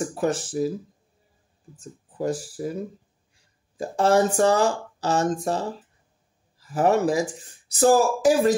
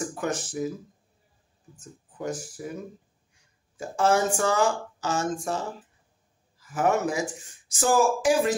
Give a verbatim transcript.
a question. It's a question. The answer, answer, helmet. So every